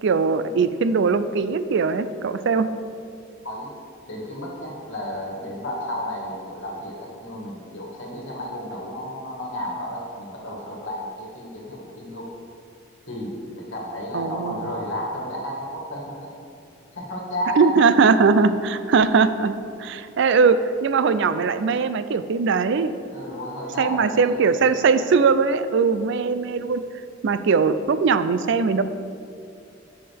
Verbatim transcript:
Kiểu Ý Thiên Đồ Long Kỹ ấy, kiểu ấy, cậu xem không? Có, đến khi mất nhá là đến đoạn sau này kiểu làm việc ấy, nhưng mà mình kiểu xem đi xem lại không thấy nó nó nhàm quá đâu, mình bắt đầu lật lại một cái cái cái kiểu phim luôn, thì mình cảm thấy là nó còn rời rạc hơn cả Harry Potter nữa. Xem nó chán. Ê, ừ, nhưng mà hồi nhỏ mày lại mê mấy kiểu phim đấy, Ừ, đúng rồi, hồi xem mà nhỏ xem kiểu xem say sưa ấy, ừ, mê mê luôn. Mà kiểu lúc nhỏ mình xem thì nó